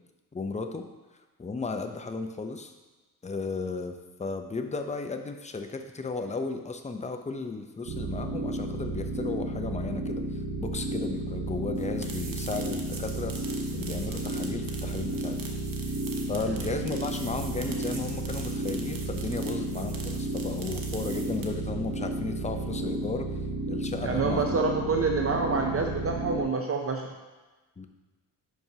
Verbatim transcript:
ومراته، وهم على قد حالهم خالص. آه، فبيبدأ بقى يقدم في شركات كتيرة. هو الأول أصلا باع كل الفلوس اللي معاهم عشان خاطر بيخترعوا حاجة معينة كده، بوكس كده بيبقى جواه جهاز بيساعد الدكاترة اللي بيعملوا تحاليل في التحاليل بتاعتهم. فالجهاز ما باعش معاهم جامد زي ما هم كانوا متخيلين، فالدنيا باظت معاهم خالص، فبقوا فورة جدا لدرجة إن هم مش عارفين يدفعوا فلوس الإيجار. الشقة يعني بقت هم معاهم. صرفوا كل اللي معاهم على الجهاز بتاعهم والمشروع فشل.